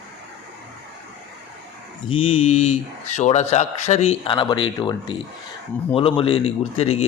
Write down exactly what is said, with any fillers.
ఈ షోడశాక్షరి అనబడేటువంటి మూలము లేని గుర్తెరిగే